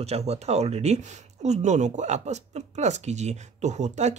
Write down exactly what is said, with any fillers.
सोचा हुआ था ऑलरेडी, उस दोनों को आपस में प्लस कीजिए। तो होता